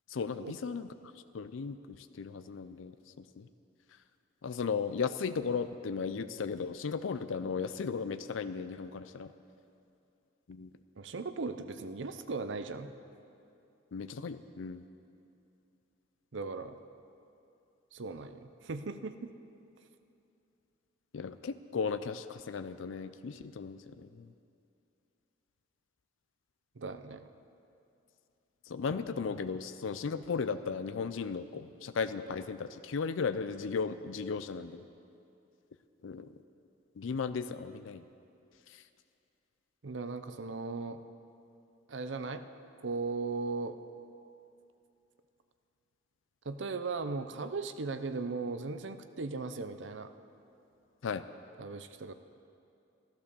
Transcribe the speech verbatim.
そう、なんかビザなんかちょっとリンクしてるはずなんで、そうですね。あとその安いところってまあ言ってたけど、シンガポールってあの安いところめっちゃ高いんで、日本からしたら。うん、シンガポールって別に安くはないじゃん。めっちゃ高いよ。うん。だから、そうなんよ。いや、なんか結構なキャッシュ稼がないとね、厳しいと思うんですよね。だよね。そう、前も言ったと思うけど、そのシンガポールだったら日本人のこう社会人のパイセンたちきゅう割ぐらいで事業、事業者なんで、うん、リーマンですよ、みんなに。だからなんかその、あれじゃないこう、例えばもう株式だけでも全然食っていけますよみたいな。はい。株式とか